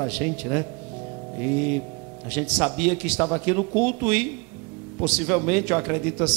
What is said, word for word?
a gente, né? E a gente sabia que estava aqui no culto e possivelmente, eu acredito assim,